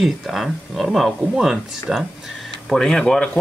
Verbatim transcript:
tá? Normal, como antes, tá? Porém agora com